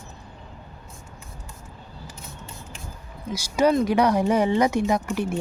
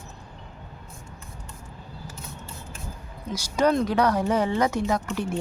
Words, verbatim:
ಇಷ್ಟೊಂದು ಗಿಡ ಎಲ್ಲ ಎಲ್ಲ ತಿಂದಾಕ್ಬಿಟ್ಟಿದ್ಯಾ?